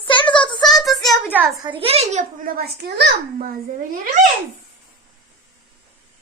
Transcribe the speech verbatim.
Semizotu salatası yapacağız. Hadi gelin yapımına başlayalım. Malzemelerimiz: